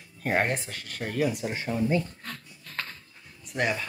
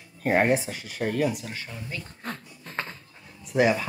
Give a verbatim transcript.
Here, I guess I should show you instead of showing me. So they have